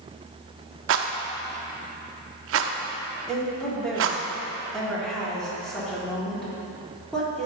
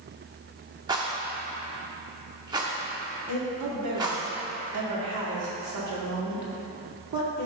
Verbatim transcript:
If book there ever has such a moment, what